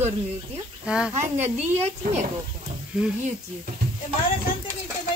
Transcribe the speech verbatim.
dormiu, viu? Ah. Ai, minha dia é que negou. Viu, tio?